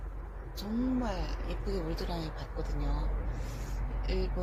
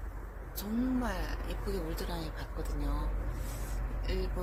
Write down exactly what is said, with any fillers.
정말 예쁘게 물들어니 봤거든요. 일본